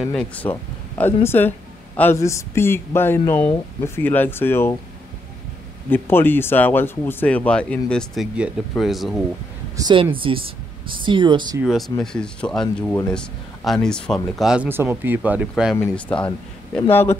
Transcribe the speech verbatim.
next. So as I say, as we speak by now, I feel like so yo, the police or what whosoever investigate the person who sends this serious serious message to Andrew Holness and his family. Because some people are the Prime Minister and them not going to